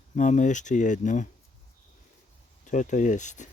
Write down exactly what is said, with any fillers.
Mamy jeszcze jedną. Co to jest?